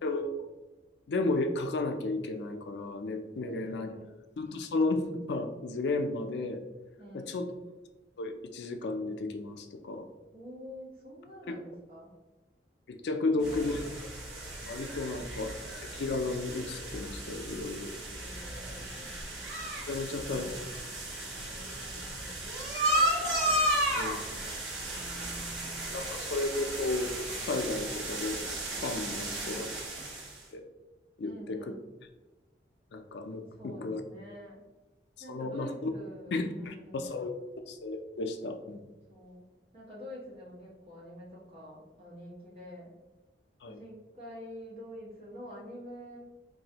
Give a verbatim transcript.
でも書かなきゃいけないからね、寝れない。ずっとそのずれんまで、うん、ちょっといちじかん寝てきますとか。えー、そんなのですか？密着読で割となんか赤裸々にリスクにしてるけど、めちゃめちゃ多分。なんかそれでこう海外とかでファンの人って言ってくる。なんか報われて、そのまあそうでした。なんかドイツでも結構アニメとか人気で、一回ドイツのアニメ